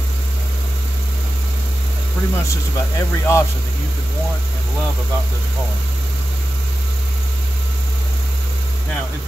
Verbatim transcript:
pretty much just about every option that you could want and love about this car. Now, if